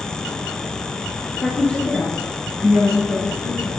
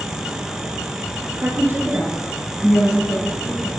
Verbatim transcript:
Parking sebelah hanya wanita.